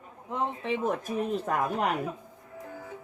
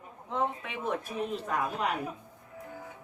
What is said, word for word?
เขาไปบวชชีอยู่สามวัน